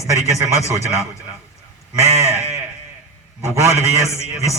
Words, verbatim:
इस तरीके से मत सोचना। मैं भूगोल वीएस